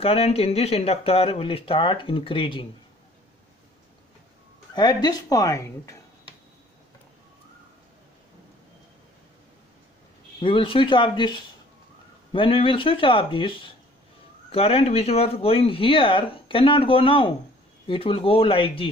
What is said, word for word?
current in this inductor will start increasing. At this point, we will switch off this. When we will switch off this, current which was going here cannot go now. It will go like this.